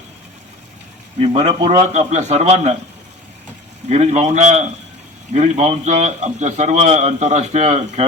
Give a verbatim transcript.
मी मनपूर्वक आपल्या सर्वांना, गिरीश भाऊंना, गिरीश भाऊंचं, आमच्या सर्व आंतरराष्ट्रीय खेळ